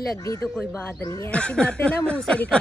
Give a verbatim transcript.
लग गई तो कोई बात नहीं है, ऐसी बातें ना मुंह से निकाल